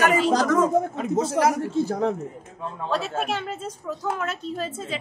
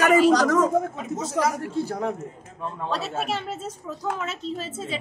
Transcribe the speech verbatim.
ওদের থেকে আমরা জাস্ট প্রথম ওরা কি হয়েছে